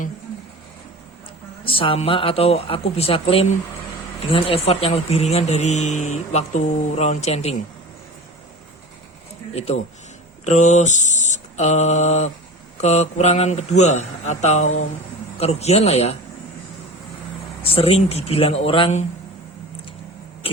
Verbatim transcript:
sama atau aku bisa klaim dengan effort yang lebih ringan dari waktu round chanting itu. Terus uh, kekurangan kedua atau kerugian lah ya, sering dibilang orang